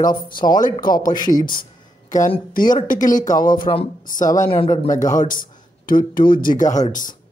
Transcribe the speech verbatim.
of solid copper sheets can theoretically cover from seven hundred megahertz to two gigahertz.